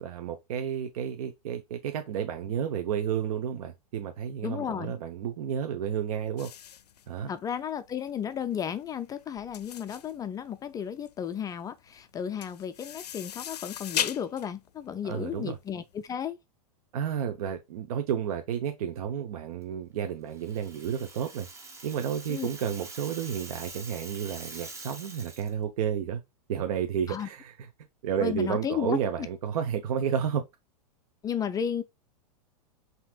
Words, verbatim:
là một cái cái cái cái cái cái cách để bạn nhớ về quê hương luôn, đúng hông bạn? Khi mà thấy những cái Đúng mâm cỗ rồi. đó bạn muốn nhớ về quê hương ngay, đúng hông? Đó. Thật ra nó là tuy nó nhìn nó đơn giản nha, tức có thể là nhưng mà đối với mình nó một cái điều đó với tự hào á, tự hào vì cái nét truyền thống nó vẫn còn giữ được á bạn, nó vẫn Ừ, giữ đúng nhịp rồi. nhàng như thế. À, và nói chung là cái nét truyền thống bạn gia đình bạn vẫn đang giữ rất là tốt nè, nhưng mà đôi khi Ừm. cũng cần một số thứ hiện đại chẳng hạn như là nhạc sống hay là karaoke gì đó. Dạo này thì Ờ. dạo Quê này mình thì nổi mâm tiếng cỗ vậy đó. nhà bạn có hay có mấy cái đó hông? Nhưng mà riêng